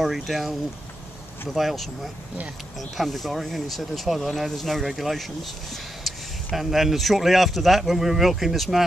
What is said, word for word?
Lorry down the Vale somewhere, yeah. uh, Pamdagorry, and he said, as far as I know, there's no regulations. And then shortly after that, when we were milking this man